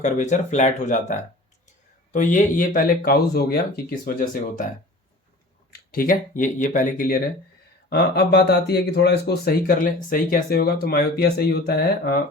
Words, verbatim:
Curvature flat हो जाता है। तो ये ये पहले काउज हो गया कि किस वजह से होता है, ठीक है, ये ये पहले क्लियर है। आ, अब बात आती है कि थोड़ा इसको सही कर लें। सही कैसे होगा? तो मायोपिया सही होता है आ,